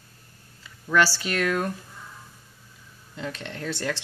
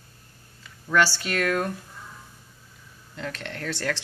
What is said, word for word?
Rescue. Okay, here's the extra